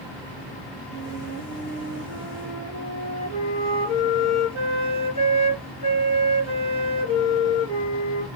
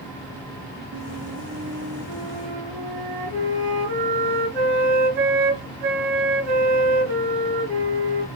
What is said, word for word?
(no speech)